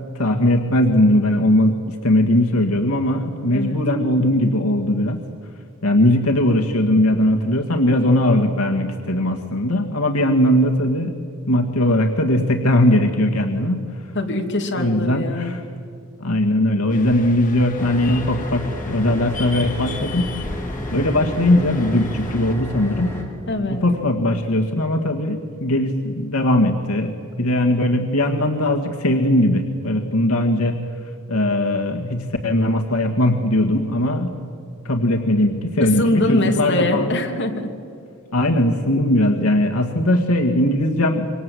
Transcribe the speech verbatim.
tahmin etmezdim bunu, ben olmak istemediğimi söylüyordum ama mecburen olduğum gibi oldu biraz. Yani müzikle de uğraşıyordum bir yandan, hatırlıyorsan biraz ona ağırlık vermek istedim aslında. Ama bir yandan da tabii maddi olarak da desteklemem gerekiyor kendimi. Tabii ülke şartları yüzden, yani. Aynen öyle. O yüzden İngilizce öğretmenliğine ufak ufak özel dersler vererek başladım. Öyle başlayınca bir buçuk yıl oldu sanırım. Evet. Ufak ufak başlıyorsun ama tabii geliş devam etti. Bir de yani böyle bir yandan da azıcık sevdiğim gibi. Böyle bunu daha önce e, hiç sevmem, asla yapmam diyordum ama kabul etmeliyim ki sevdim. Isındın mesleğe. Aynen ısındım biraz. Yani aslında şey, İngilizcem